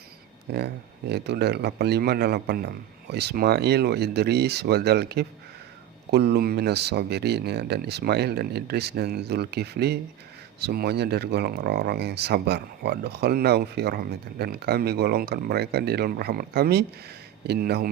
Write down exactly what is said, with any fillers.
ya, yaitu dari delapan puluh lima dan delapan puluh enam. Wa Ismail wa Idris wa Dzulkif kullum minas sabirin, ya, dan Ismail dan Idris dan Zulkifli semuanya dari golongan orang-orang yang sabar. Wa adkhalnahum fi rahmatina, dan kami golongkan mereka di dalam rahmat kami. Innahum